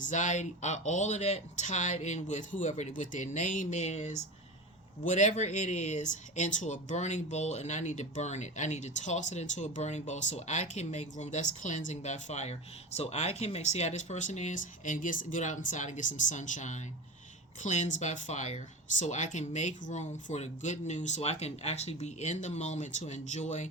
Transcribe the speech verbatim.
anxiety, all of that tied in with whoever, what their name is, whatever it is, into a burning bowl, and I need to burn it. I need to toss it into a burning bowl so I can make room. That's cleansing by fire. So I can make, see how this person is, and get, go out inside and get some sunshine. Cleanse by fire, so I can make room for the good news, so I can actually be in the moment to enjoy